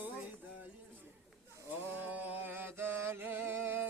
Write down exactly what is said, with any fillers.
Oh, adalet.